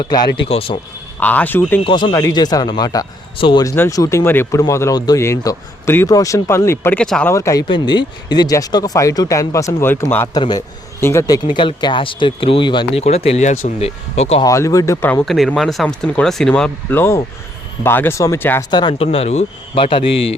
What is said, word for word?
Clarity కోసం ఆ shooting కోసం రెడీ చేశారన్నమాట. సో ఒరిజినల్ షూటింగ్ మరి ఎప్పుడు మొదలవుద్దో ఏంటో. ప్రీ ప్రొడక్షన్ పనులు ఇప్పటికే చాలా వరకు అయిపోయింది. ఇది జస్ట్ ఒక five to ten percent work మాత్రమే. ఇంకా టెక్నికల్ క్యాస్ట్, క్రూ ఇవన్నీ కూడా తెలియాల్సి ఉంది. ఒక హాలీవుడ్ ప్రముఖ నిర్మాణ సంస్థని కూడా సినిమాలో భాగస్వామి చేస్తారంటున్నారు. బట్ అది